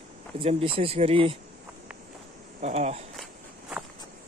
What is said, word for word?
एकदम विशेष गरी